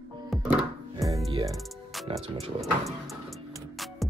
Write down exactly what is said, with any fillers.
And yeah, not too much oil.